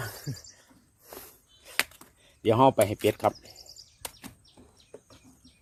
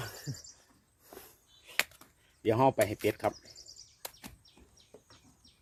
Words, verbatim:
เดี๋ยวห่อไปให้เป็ดครับ